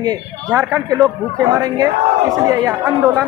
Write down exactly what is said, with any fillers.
झारखंड के लोग भूखे मरेंगे, इसलिए यह आंदोलन